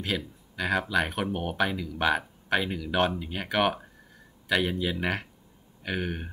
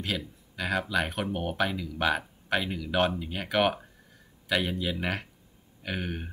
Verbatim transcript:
เพนนะครับหลายคนบอกว่าไปหนึ่งบาทไปหนึ่งดอลอย่างเงี้ยก็ใจเย็นๆนะเออ